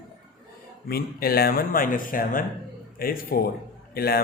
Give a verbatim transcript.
mean eleven minus seven is four. eleven